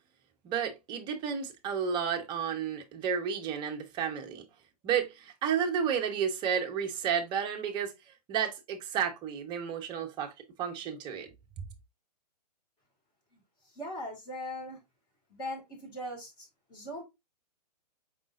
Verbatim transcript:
But it depends a lot on the region and the family. But I love the way that you said reset button because that's exactly the emotional func- function to it. Yes, and then if you just zoom